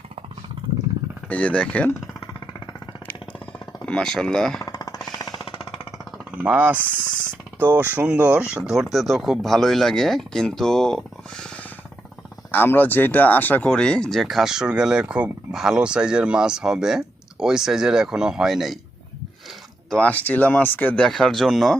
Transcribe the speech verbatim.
এই যে দেখেন মাশাআল্লাহ মাছ তো সুন্দর, ধরতে তো খুব ভালোই লাগে, কিন্তু আমরা যেটা আশা করি যে খাসুর গেলে খুব ভালো সাইজের মাছ হবে, ওই সাইজের এখনো হয় নাই। তো আসছিলাম আজকে দেখার জন্য